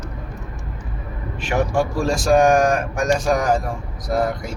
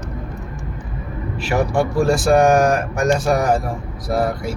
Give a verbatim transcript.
Shout out pala sa pala sa ano sa kay